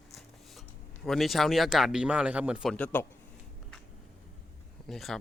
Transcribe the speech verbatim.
วันนี้เช้านี้อากาศดีมากเลยครับเหมือนฝนจะตกนี่ครับ